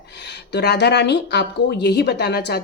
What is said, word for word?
तो राधा रानी आपको यही बताना चाहती